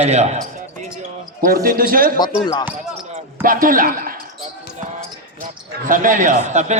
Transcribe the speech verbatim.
Forty-two, sir? Batula. Batula. Tabelio. Tabelio.